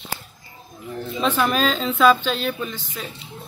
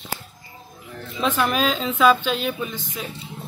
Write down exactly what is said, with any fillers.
बस हमें इंसाफ चाहिए पुलिस से।